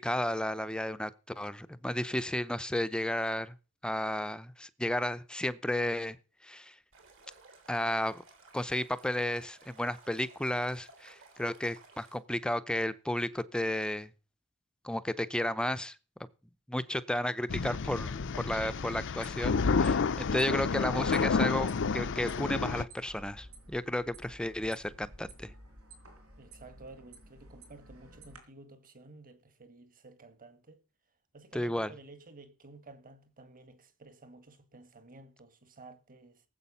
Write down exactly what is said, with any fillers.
complicada la, la vida de un actor. Es más difícil, no sé, llegar a llegar a siempre a conseguir papeles en buenas películas. Creo que es más complicado que el público te como que te quiera más. Muchos te van a criticar por, por la, por la actuación. Entonces yo creo que la música es algo que, que une más a las personas. Yo creo que preferiría ser cantante. Exacto, Edwin. Creo que comparto mucho contigo tu opción de preferir ser cantante. Estoy Básicamente por igual. el hecho de que un cantante también expresa mucho sus pensamientos, sus artes,